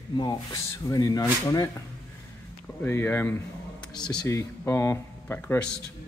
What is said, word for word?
marks of any note on it. Got the um, City bar backrest